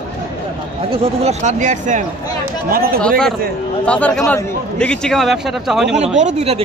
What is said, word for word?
আজকে যতগুলো সার নিয়ে আসছেন মাথা তো ঘুরে গেছে। চাচার কেমন দেখিচ্ছি কেমন ব্যবসা ট্যাবসা হয়নি, বড় দুইটা